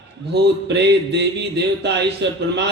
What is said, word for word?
भूत प्रेत देवी देवता ईश्वर परमात्मा